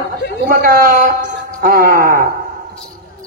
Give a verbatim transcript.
Kumaka ah